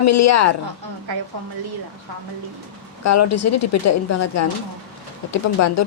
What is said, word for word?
Familiar. Uh, uh, kayak family lah, family. Kalau di sini dibedain banget kan? Uh, uh. Jadi pembantu